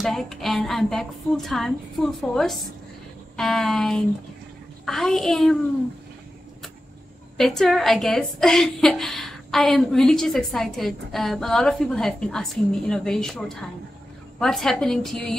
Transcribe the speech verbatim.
back, and I'm back full-time, full force, and I am better, I guess. I am really just excited. Um, a lot of people have been asking me in a very short time, what's happening to you?